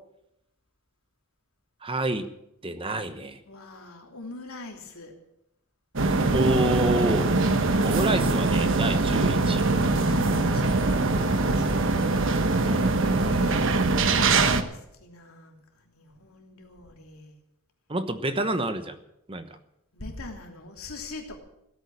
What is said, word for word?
入ってないね。わあ、オムライス。おお、オムライスはね、だいじゅういちい。好きなんか日本料理。もっとベタなのあるじゃん。なんか。ベタなの寿司とか。